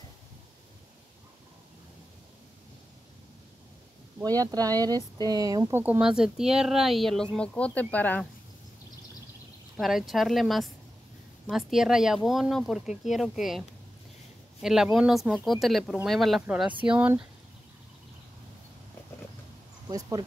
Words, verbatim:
Voy a traer este un poco más de tierra y los mocotes para, para echarle más, más tierra y abono, porque quiero que el abono mocote le promueva la floración. Pues porque